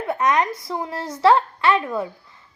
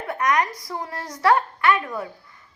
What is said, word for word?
and soon is the adverb.